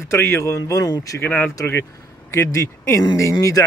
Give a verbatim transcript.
il trio con Bonucci, che è un altro che, che di indignità